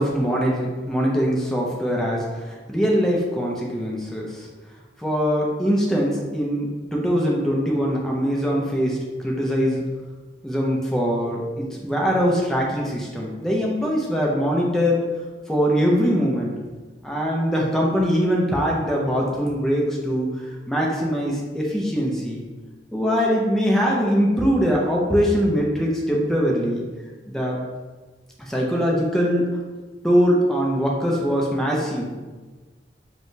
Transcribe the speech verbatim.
of monitoring, monitoring software has real life consequences. For instance, in two thousand twenty-one, Amazon faced criticism for its warehouse tracking system. The employees were monitored for every moment, and the company even tracked the bathroom breaks to maximize efficiency. While it may have improved the operational metrics temporarily, the psychological toll on workers was massive.